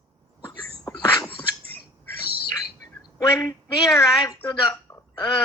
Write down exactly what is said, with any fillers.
When they arrived to the uh,